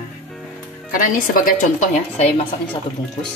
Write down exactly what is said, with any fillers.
Karena ini sebagai contoh ya, saya masaknya satu bungkus.